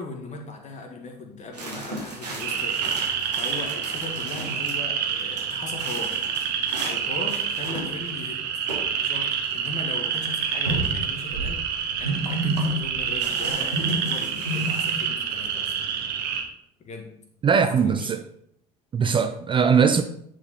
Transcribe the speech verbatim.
وانه مات بعدها قبل ما ياخد قبل ما ياخد الاوسكار. فهو الفكره كلها ان هو حصل حوار الحوار خلى الفيلم يهت بالظبط. انما لو ما كانش حصل حاجه ولا كان مش تمام انا متاكد ان الفيلم الرئيسي ده هو اللي احسن فيلم في الثلاثه اصلا بجد. لا يا عم بس بس انا لسه